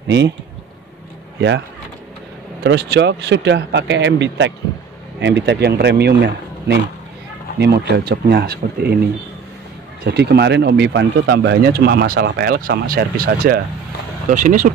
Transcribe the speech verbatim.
nih ya. Terus jok sudah pakai M B T E C, M B T E C yang premium ya. Nih, ini model joknya seperti ini. Jadi kemarin Om Ivan itu tambahannya cuma masalah pelek sama servis saja. Terus ini sudah